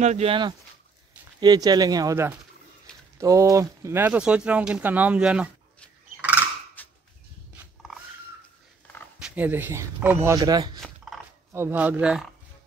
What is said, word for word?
जो है ना ये चले गए उधर, तो मैं तो सोच रहा हूँ कि इनका नाम जो है ना, ये देखिए वो भाग रहा है, वो भाग रहा है।